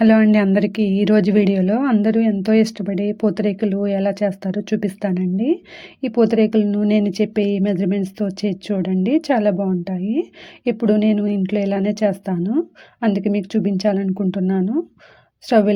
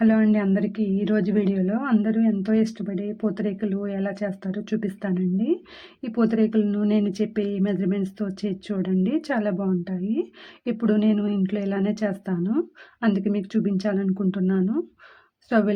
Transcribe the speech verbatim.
Hello అండి అందరికీ ఈరోజు వీడియోలో అందరూ ఎంతో ఇష్టపడే పూతరేకులు ఎలా చేస్తారో చూపిస్తానండి. ఈ పూతరేకులను నేను చెప్పే మెజర్మెంట్స్తో చేసి చూడండి, చాలా బాగుంటాయి. ఇప్పుడు నేను ఇంట్లో ఇలానే చేస్తాను, అందుకే మీకు చూపించాలనుకుంటున్నాను. స్టవ్